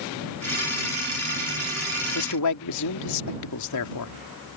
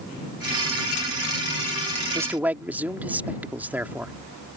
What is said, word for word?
Mister Wegg resumed his spectacles, therefore.